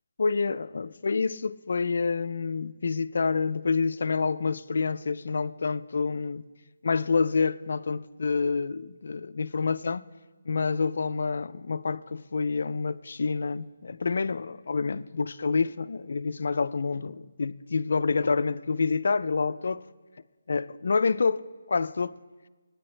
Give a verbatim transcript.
Foi, eh, foi isso, foi hum, visitar, depois existem também lá algumas experiências, não tanto, hum, mais de lazer, não tanto de, de- de informação, mas houve lá uma, uma parte que eu fui a uma piscina. Eh, Primeiro, obviamente, Burj Khalifa, o edifício mais alto do mundo, tive, tive obrigatoriamente que o visitar, ir lá ao topo. Eh, Não é bem topo, quase topo,